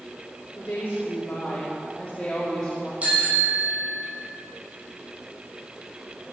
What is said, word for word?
The days flew by, as they always fly.